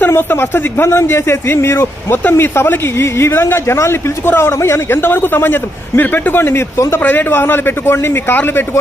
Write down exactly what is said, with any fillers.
మొత్తం అష్ట దిగ్బంధనం చేసేసి మీరు మొత్తం మీ సభలకి ఈ ఈ విధంగా జనాల్ని పిలుచుకురావడం ఎంతవరకు సమంజసం? మీరు పెట్టుకోండి, మీ సొంత ప్రైవేట్ వాహనాలు పెట్టుకోండి, మీ కార్లు పెట్టుకోండి.